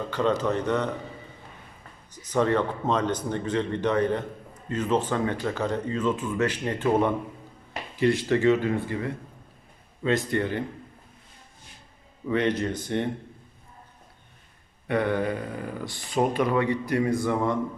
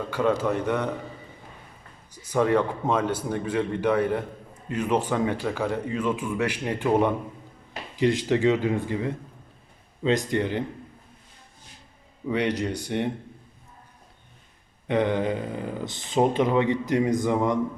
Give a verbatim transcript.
Karatay'da Sarıyakup Mahallesi'nde güzel bir daire. yüz doksan metrekare, yüz otuz beş neti olan girişte gördüğünüz gibi vestiyeri, V C'si. Ee, sol tarafa gittiğimiz zaman